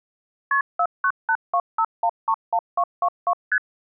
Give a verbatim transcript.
(no speech)